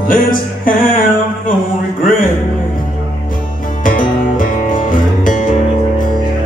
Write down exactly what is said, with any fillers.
Let's have no regret.